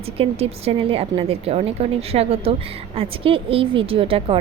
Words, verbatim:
Chicken tips চ্যানেলে আপনাদেরকে অনেক অনেক স্বাগত। আজকে এই ভিডিওটা